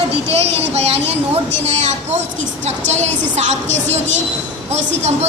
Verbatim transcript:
detail यानी बयानिया note देना है आपको, उसकी स्ट्रक्चर यानी इसकी साख कैसी होती है और इसकी कंपोजिशन